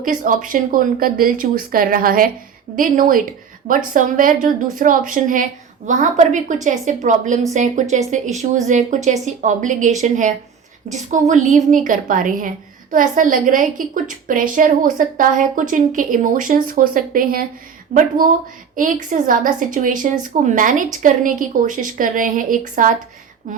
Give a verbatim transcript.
किस ऑप्शन को उनका दिल चूज कर रहा है, they know it, but somewhere जो दूसरा ऑप्शन है वहाँ पर भी कुछ ऐसे प्रॉब्लम्स हैं, कुछ ऐसे इश्यूज हैं, कुछ ऐसी ऑब्लिगेशन है जिसको वो लीव नहीं कर पा रहे हैं। तो ऐसा लग रहा है कि कुछ प्रेशर हो सकता है, कुछ इनके इमोशंस हो सकते हैं, बट वो एक से ज़्यादा सिचुएशंस को मैनेज करने की कोशिश कर रहे हैं एक साथ।